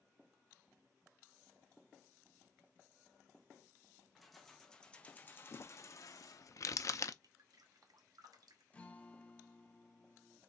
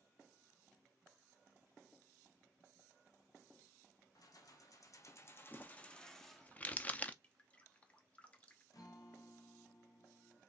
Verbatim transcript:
(no speech)